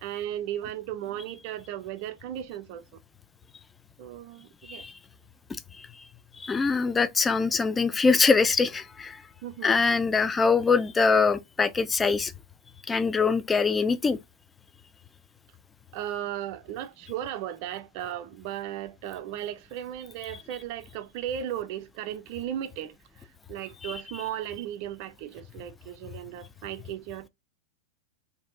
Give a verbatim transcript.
and even to monitor the weather conditions also. So yes. Uh, that sounds something futuristic. And uh, how about the package size? Can drone carry anything? Uh, not sure about that, uh, but uh, while experiment, they have said like a payload is currently limited, like to a small and medium packages, like usually under five kilograms or